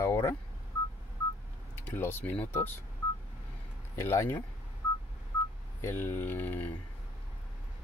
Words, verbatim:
la hora, los minutos, el año, el